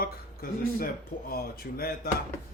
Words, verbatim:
because it said uh, chuleta.